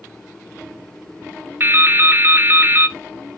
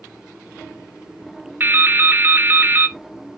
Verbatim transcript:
(no speech)